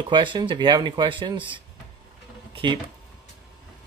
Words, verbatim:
questions. If you have any questions, keep